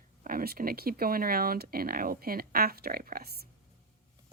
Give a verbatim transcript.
I'm just going to keep going around and I will pin after I press.